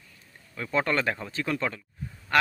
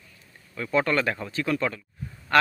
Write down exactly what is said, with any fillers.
ওই পটলে দেখাবো, চিকন পটল।